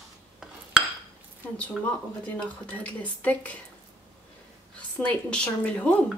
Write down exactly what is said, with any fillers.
هانتوما وغادي ناخذ هاد لي ستيك خصني نشرملهم